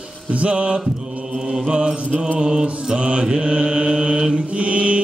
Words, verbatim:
zaprowadź do stajenki.